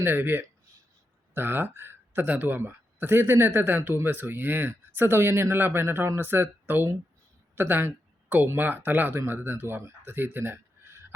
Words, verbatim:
နဲ့ဖြစ်ဒါတက်တန်တိုးရမှာတထေးအသစ်နဲ့တက်တန်တိုးမဲ့ဆိုရင်၁၃ရက်နေ့နှစ်လပိုင်း၂၀၂၃တက်တန်ကုန်မှတလအတွင်းမှာတက်တန်တိုးရမယ်တထေးအသစ်နဲ့